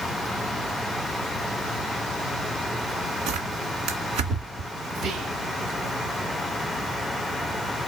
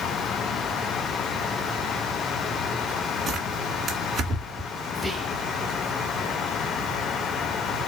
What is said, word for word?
V.